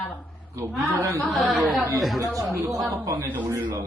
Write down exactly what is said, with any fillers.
그 문제장이 그 수를 깜빡방에서 올리려고.